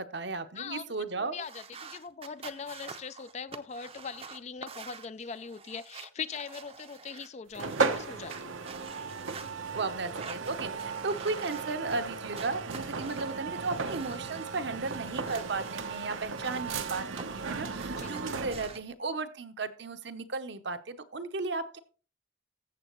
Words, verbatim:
बताया आपने कि हाँ, सो उसमें जाओ। भी आ जाती है क्योंकि वो बहुत गंदा वाला स्ट्रेस होता है, वो हर्ट वाली फीलिंग ना बहुत गंदी वाली होती है। फिर चाहे मैं रोते-रोते ही सो जाऊँ, मैं सो जाती हूँ। Wow that's great. ओके, तो क्विक आंसर अ, दीजिएगा जैसे कि मतलब होता है ना कि जो अपने इमोशंस को हैंडल नहीं कर पाते हैं या पहचान नहीं पाते हैं, है ना? जूझते रहते हैं, ओवरथिंक करते हैं, उससे निकल नहीं पाते, तो उनके लिए आप क्या